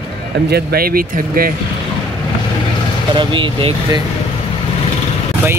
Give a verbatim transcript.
अमजद भाई भी थक गए और अभी देखते भाई